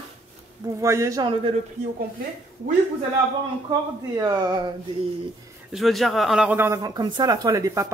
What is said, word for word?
Vous voyez, j'ai enlevé le pli au complet. Oui, vous allez avoir encore des... Euh, des je veux dire, en la regardant comme ça, la toile, elle n'est pas